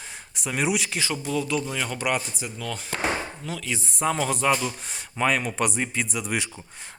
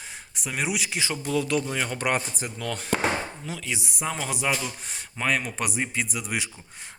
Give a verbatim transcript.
Самі ручки, щоб було вдобно його брати, це дно. Ну і з самого заду маємо пази під задвижку.